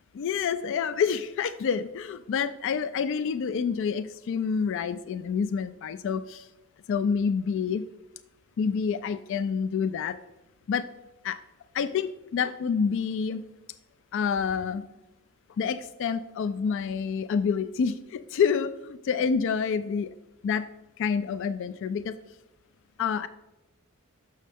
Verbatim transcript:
Yes, I haven't tried it, but I I really do enjoy extreme rides in amusement park. So so maybe maybe I can do that. But I, I think that would be uh the extent of my ability to to enjoy the that kind of adventure because uh